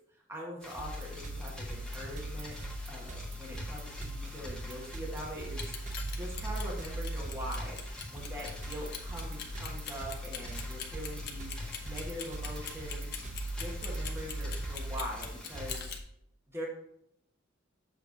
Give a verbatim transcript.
I want to offer any type of encouragement uh, when it comes to you feeling guilty about it is just try to remember your why. When that guilt comes comes up and you're feeling these negative emotions, just remember your, your why, because there